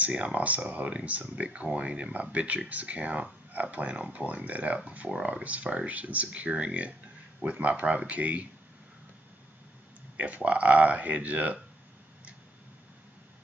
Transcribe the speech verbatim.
See, I'm also holding some Bitcoin in my Bittrex account. I plan on pulling that out before August first and securing it with my private key. F Y I, heads up.